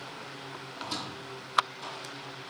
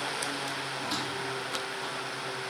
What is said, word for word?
(no speech)